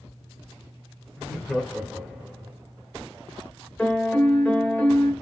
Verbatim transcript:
(no speech)